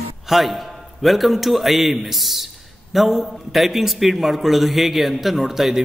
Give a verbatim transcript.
Hi, welcome to I A M S. ನಾವು typing speed ಮಾಡ್ಕೊಳ್ಳೋದು ಹೇಗೆ ಅಂತ ನೋಡ್ತಾ ಇದ್ದೀವಿ.